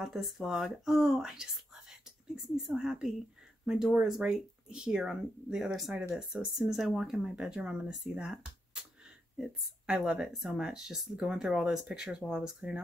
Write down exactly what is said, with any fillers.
about this vlog. Oh, I just love it. It makes me so happy. My door is right here on the other side of this. So as soon as I walk in my bedroom, I'm going to see that. It's, I love it so much. Just going through all those pictures while I was cleaning up